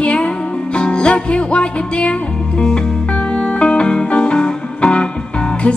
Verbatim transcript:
Yeah, look at what you did.